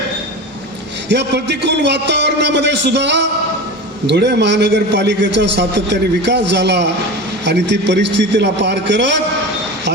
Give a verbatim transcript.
या प्रतिकूल वातावरणामध्ये सुद्धा धुळे महानगरपालिकेचा सातत्याने विकास झाला आणि ती परिस्थितीला पार करत